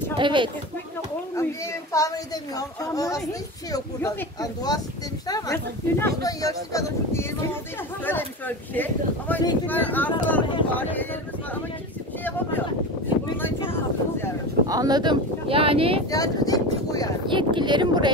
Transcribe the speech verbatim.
Evet. Ben tahmin edemiyorum. Aslında hiçbir şey yok burada. Yani doğa süt demişler ama burada yaşlı bir adam şu değirmen olduğu için söylemiş öyle bir şey. Ama itibaren arsalarımız var, yerlerimiz var ama kimse bir şey yapamıyor. Biz bundan çok mutluyuz yani. Anladım. Yani yetkililerin buraya